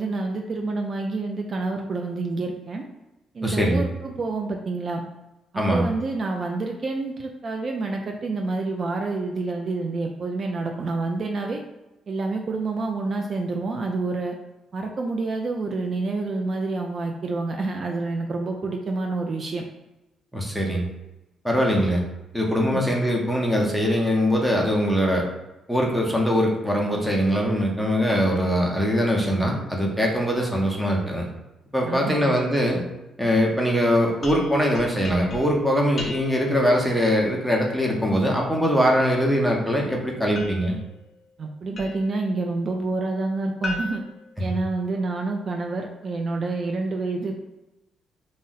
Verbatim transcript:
நான் வந்து திருமணமாகி வந்து கணவர் கூட வந்து இங்க இருக்கேன். ஓ! இந்த சரிங்க. ஊருக்கு போவோம் பார்த்தீங்களா? அப்ப ஆமாங்க. வந்து நான் வந்திருக்கேன்றதுக்காகவே மெனக்கட்டு இந்த மாதிரி வார இறுதியில வந்து இது வந்து எப்போதுமே நடக்கும். நான் வந்தேன்னாவே எல்லாமே குடும்பமா ஒண்ணா சேர்ந்துருவோம். அது ஒரு மறக்க முடியாத ஒரு நினைவுகள் மாதிரி அவங்க ஆக்கிருவாங்க. அது எனக்கு ரொம்ப பிடிச்சமான ஒரு விஷயம். ஓ! சரிங்க. பரவாயில்லைங்களே! இது குடும்பமா சேர்ந்து இப்பவும் நீங்க அத செய்றீங்கங்கும்போது, அது உங்களோட ஊருக்கு சொந்த ஊருக்கு வரும்போது செய்றீங்களா? மிக மிக ஒரு அரிதான விஷயம் தான். அது கேட்கும்போதே சந்தோஷமா இருக்குங்க. இப்ப பார்த்தீங்கன்னா ஆமாங்க. வந்து, அ இப்ப நீங்க ஊருக்கு போனா இந்த மாரி செய்யலாங்க. இப்ப ஊருக்கு போகாம நீங்க இருக்கிற வேலை செய்ற இருக்கிற இடத்திலேயே இருக்கும்போது, அப்பம்போது வார இறுதி நாட்கள எப்படி கழிப்பீங்க? அப்படி பார்த்தீங்கன்னா, இங்க ரொம்ப போரா தாங்க இருக்கும். ஏன்னா வந்து நானும் கணவர், என்னோட இரண்டு வயது